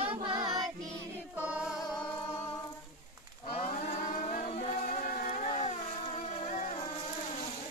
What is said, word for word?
মাটির পর